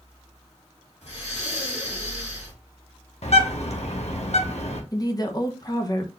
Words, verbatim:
Indeed, the old proverb,